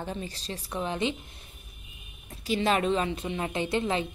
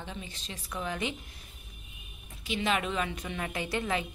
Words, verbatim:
బాగా మిక్స్ చేసుకోవాలి. కింద అడుగు అంటున్నట్టయితే లైట్